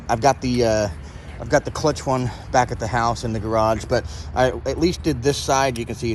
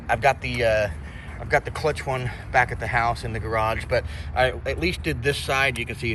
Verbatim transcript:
I've got the uh, I've got the clutch one back at the house in the garage, but I at least did this side. You can see